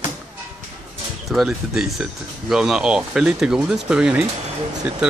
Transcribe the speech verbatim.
Det var lite diset. Gav några apor lite godis på vägen hit. Sitter